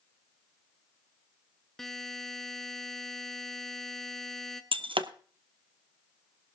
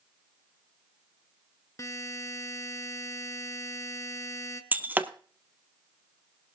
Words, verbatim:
(no speech)